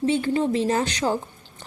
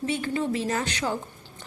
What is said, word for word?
বিঘ্ন বিনাশক